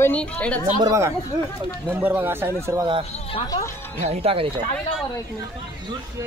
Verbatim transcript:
number बघा number बघा silencer बघा ही टाका त्याच्यावर